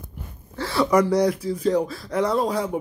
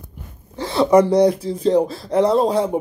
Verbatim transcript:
I'm nasty as hell, and I don't have a